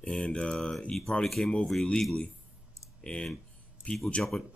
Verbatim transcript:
and uh, you probably came over illegally, and people jumping